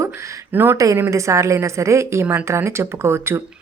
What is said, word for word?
నూట ఎనిమిది సార్లైనా సరే ఈ మంత్రాన్ని చెప్పుకోవచ్చు.